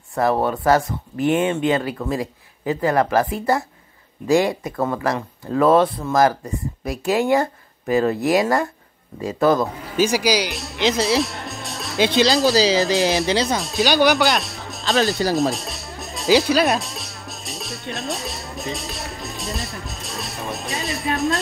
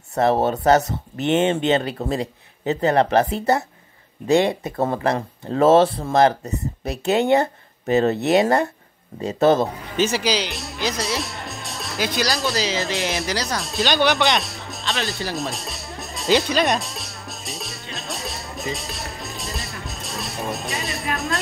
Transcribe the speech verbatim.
Saborzazo. Bien, bien rico. Mire, esta es la placita de Tecomatlán. Los martes. Pequeña, pero llena de todo. Dice que ese es, es chilango de, de, de Nesa. Chilango, ven para acá. Háblale chilango, Mari. ¿Ella es chilanga? ¿Es chilango? Sí. De Nesa.